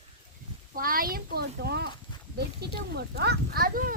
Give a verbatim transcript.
பாயும் போட்டோம், பெட்ஷீட்டும் போட்டோம், அதுவும்